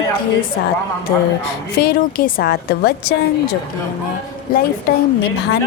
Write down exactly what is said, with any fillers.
के साथ फेरों के साथ वचन जो कि उन्हें लाइफ टाइम निभाने